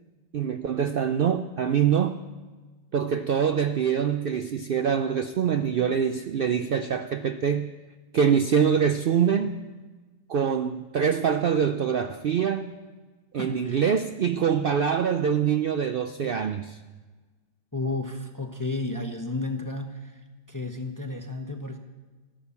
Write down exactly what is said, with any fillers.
Y me contesta, no, a mí no, porque todos le pidieron que les hiciera un resumen y yo le, le dije a ChatGPT que me hiciera un resumen con tres faltas de ortografía en inglés y con palabras de un niño de doce años. Uf, ok, ahí es donde entra que es interesante porque